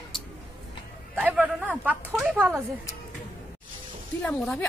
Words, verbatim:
তাই বড় না পাথরই ভালো আছে দিলাম ওরা